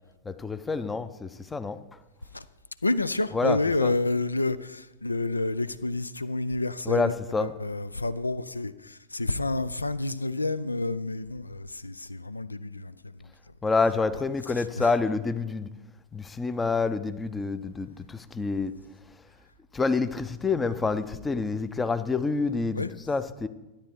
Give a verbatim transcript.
La Tour Eiffel, non? C'est ça, non? Oui, bien sûr. Voilà, c'est ça. Euh, L'exposition le, le, universelle. Voilà, c'est ça. Enfin euh, bon, c'est fin, fin dix-neuvième, euh, mais bon, euh, c'est vraiment le début du vingtième. Voilà, j'aurais trop aimé connaître ça, le, le début du, du cinéma, le début de, de, de, de tout ce qui est... Tu vois, l'électricité même, enfin l'électricité, les, les éclairages des rues, des, oui. de tout ça, c'était...